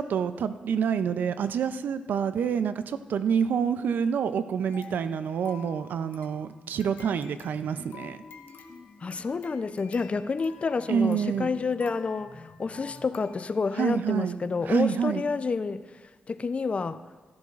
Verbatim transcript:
と足りないので、アジアスーパーでなんかちょっと日本風のお米みたいなのをもうあのキロ単位で買いますね。あ、そうなんですね。じゃあ逆に言ったらその世界中であのお寿司とかってすごい流行ってますけど、オーストリア人的には